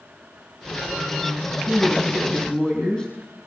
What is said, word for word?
Lawyers